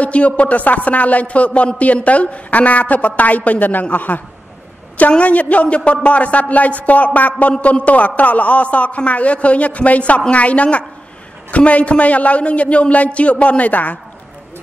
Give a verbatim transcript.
chưa Phật sát na lên thưa bon tiền tới ana thưa bát tay bên tận năng à chẳng ngay nhiệt nhôm cho Phật bò sát lên squat ba bon con tua cọ là o so khăm ai khơi nhá khăm sọc ngày nâng ạ khăm khăm lâu nâng nhiệt nhôm lên chưa bon này ta